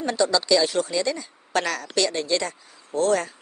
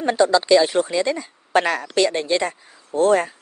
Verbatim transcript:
มันตดดดเกี่ยวชลุกเนี้ยได้นะปัญหาเปียดอย่างไรท่าโอ้ย